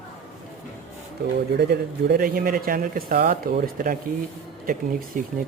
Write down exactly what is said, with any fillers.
तो जुड़े जुड़े रहिए मेरे चैनल के साथ और इस तरह की टेक्निक सीखने